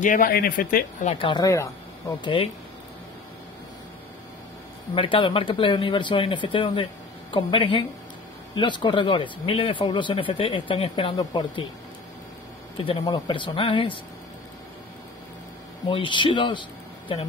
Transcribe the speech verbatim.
Lleva N F T a la carrera, ok. Mercado, marketplace, universo de N F T donde convergen los corredores. Miles de fabulosos N F T están esperando por ti. Aquí tenemos los personajes muy chidos.